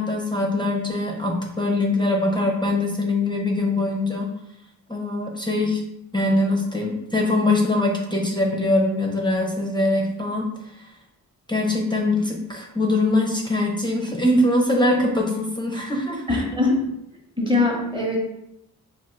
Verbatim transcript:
da saatlerce attıkları linklere bakarak ben de senin gibi bir gün boyunca şey yani nasıl diyeyim telefon başında vakit geçirebiliyorum ya da reels izleyerek falan. Gerçekten bir tık bu durumdan şikayetçiyim. Influencerlar kapatılsın. Ya evet